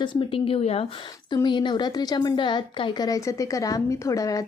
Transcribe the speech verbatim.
Meeting घेऊया. तुम्ही नवरात्रीच्या मंडळात काय करायचं ते करा. मी थोड्या वेळात